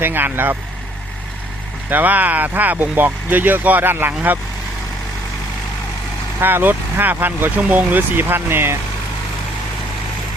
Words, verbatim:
ใช้งานแล้วครับแต่ว่าถ้าบ่งบอกเยอะๆก็ด้านหลังครับถ้ารถ ห้าพัน กว่าชั่วโมงหรือ สี่พัน เนี่ย